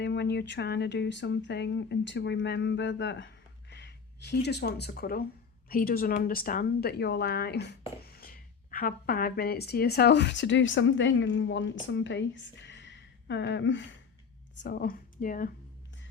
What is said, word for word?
when you're trying to do something, and to remember that he just wants a cuddle. He doesn't understand that you're like, have five minutes to yourself to do something and want some peace. Um, so, yeah.